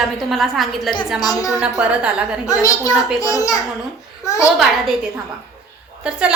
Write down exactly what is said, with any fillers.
मी तुम्हाला सांगितलं तिचा मामू पुन्हा परत आला कारण की त्याचा पुन्हा पेपर होता म्हणून. हो बाळा देते थांबा. तर चला